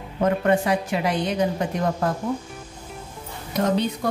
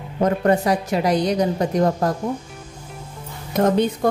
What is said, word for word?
और प्रसाद चढ़ाइए गणपति बप्पा को। तो अभी इसको